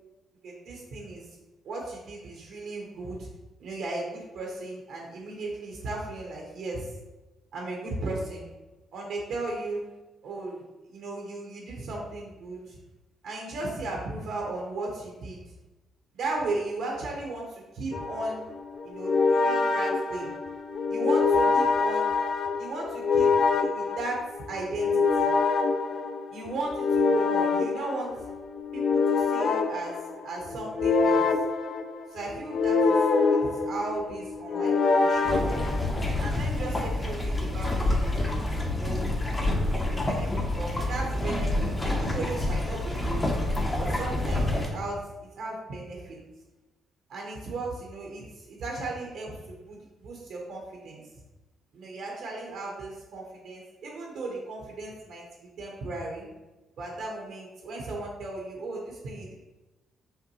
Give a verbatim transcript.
okay, this thing is, what you did is really good, you know, you're a good person, and immediately you start feeling like, yes, I'm a good person. Or they tell you, oh, you know, you, you did something good, and you just see approval on what you did. That way, you actually want to keep on, you know, doing that thing. You want to keep on, you want to keep, you know, with that identity. You want it to go on. You don't want people to see you as, as something else. So I feel that is, that is how this online promotion. And then just say something about it. That's when approach might not be good. Sometimes it's out, it has benefits. And it works, you know, it's it actually helps to boost your confidence. You know, you actually have this confidence, even though the confidence might be temporary, but at that moment, when someone tells you, oh, this thing